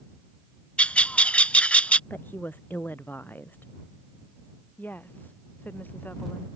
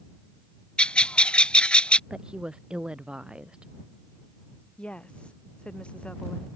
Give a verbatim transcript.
But he was ill-advised. "Yes," said Missus Evelyn.